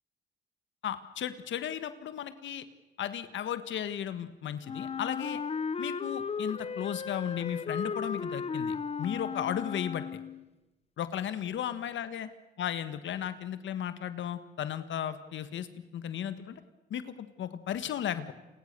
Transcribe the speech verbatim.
ఆ! చెడ్ చెడయినప్పుడు మనకి అది అవాయిడ్ చేయడం మంచిది. అలాగే మీకు ఇంత క్లోజ్‌గా ఉండి మీ ఫ్రెండ్ కూడా మీకు దక్కింది. మీరొక అడుగు వేయబట్టే. ఇప్పుడొకళ గాని మీరు ఆ అమ్మాయిలాగే ఆ! ఎందుకులే నాకెందుకులే మాట్లాడడం తనంత ఫే ఫేస్ తిప్పుతుంది కదా! నేనెందుకు తిప్పుకుంటే మీకొక ఒక పరిచయం లేకపో